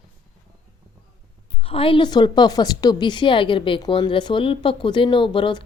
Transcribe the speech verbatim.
oil ಸ್ವಲ್ಪ first ಬಿಸಿ ಆಗಿರಬೇಕು, ಅಂದರೆ ಸ್ವಲ್ಪ ಕುದಿ ನೋವು ಬರೋದು